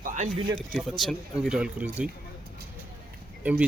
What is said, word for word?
দেখতে পাচ্ছেন MV royal cruise দুই এমভি